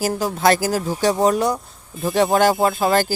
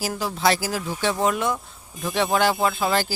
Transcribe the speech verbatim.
কিন্তু ভাই কিন্তু ঢুকে পড়লো, ঢুকে পড়ার পর সবাইকে